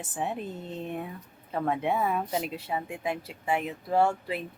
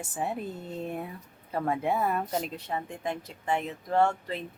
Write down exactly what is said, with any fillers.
Sari, kamadam, kanegosyante, time check tayo, twelve twenty.